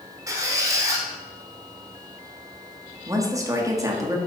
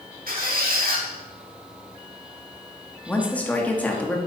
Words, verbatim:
Once the story gets out, the